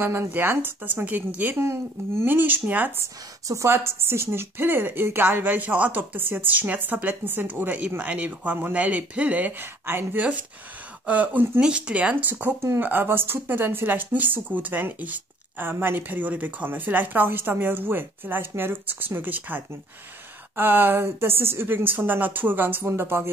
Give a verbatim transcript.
weil man lernt, dass man gegen jeden Minischmerz sofort sich eine Pille, egal welcher Art, ob das jetzt Schmerztabletten sind oder eben eine hormonelle Pille, einwirft äh, und nicht lernt zu gucken, äh, was tut mir denn vielleicht nicht so gut, wenn ich äh, meine Periode bekomme. Vielleicht brauche ich da mehr Ruhe, vielleicht mehr Rückzugsmöglichkeiten. Äh, das ist übrigens von der Natur ganz wunderbar